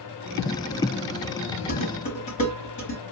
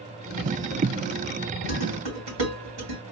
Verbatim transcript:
(no speech)